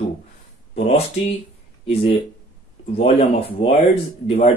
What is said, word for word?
Porosity is a volume of voids divided